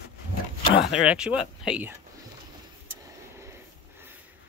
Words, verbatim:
Ah, there actually what? Hey.